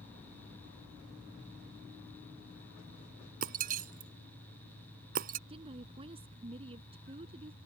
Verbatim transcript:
Didn't I appoint a committee of two to do